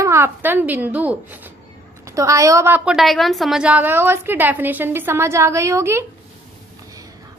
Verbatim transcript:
आपतन बिंदु। तो आई होप आपको डायग्राम समझ आ गया होगा, इसकी डेफिनेशन भी समझ आ गई होगी।